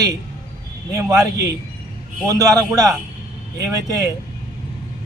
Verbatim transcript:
మేము వారికి ఫోన్ ద్వారా కూడా ఏవైతే